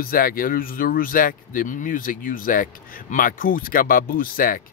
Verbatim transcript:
Zach, the Ruzak, the music Uzak, Makuska Babusak.